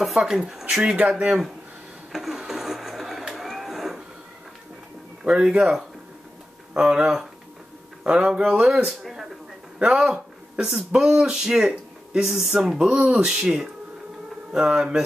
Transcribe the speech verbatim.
The fucking tree, goddamn. Where did he go? Oh no. Oh no, I'm gonna lose. No! This is bullshit. This is some bullshit. Oh, I missed.